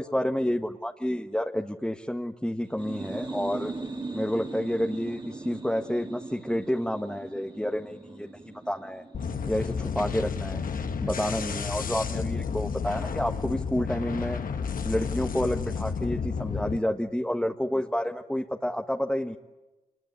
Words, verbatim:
इस बारे में यही बोलूँगा कि यार एजुकेशन की ही कमी है। और मेरे को लगता है कि अगर ये इस चीज़ को ऐसे इतना सीक्रेटिव ना बनाया जाए कि अरे नहीं नहीं ये नहीं बताना है या इसे छुपा के रखना है, बताना नहीं है। और जो आपने अभी एक वो बताया ना कि आपको भी स्कूल टाइमिंग में लड़कियों को अलग बिठा के ये चीज़ समझा दी जाती थी और लड़कों को इस बारे में कोई पता अता पता ही नहीं